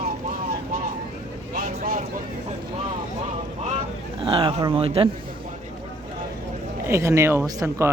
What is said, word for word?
আরাফার ময়দান এখানে অবস্থান করা